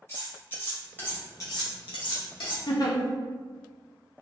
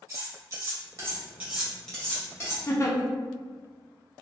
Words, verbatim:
(no speech)